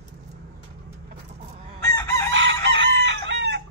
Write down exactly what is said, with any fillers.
(no speech)